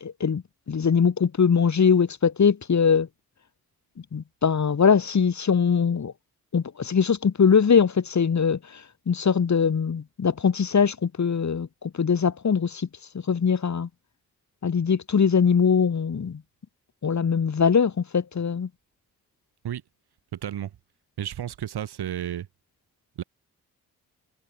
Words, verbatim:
é elles les animaux qu'on peut manger ou exploiter, puis, heu, ben, voilà, si si on on p c'est quelque chose qu'on peut lever, en fait, c'est une, heu, une sorte de, mmh, d'apprentissage qu'on peut qu'on peut désapprendre aussi, puis se revenir à à l'idée que tous les animaux ont ont la même valeur, en fait, heu. Oui, totalement. Et je pense que ça, c'est